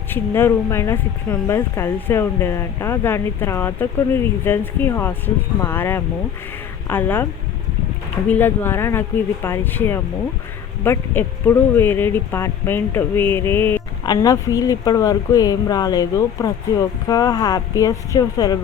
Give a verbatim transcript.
చిన్న రూమ్ అయినా six members కలిసే ఉండేదంట. దాని తర్వాత కొన్ని రీజన్స్కి హాస్టల్స్ మారాము. అలా వీళ్ళ ద్వారా నాకు ఇది పరిచయము. బట్ ఎప్పుడు వేరే డిపార్ట్మెంట్ వేరే అన్న ఫీల్ ఇప్పటి వరకు ఏం రాలేదు. ప్రతి ఒక్క హ్యాపీయెస్ట్ సెలబ్రేట్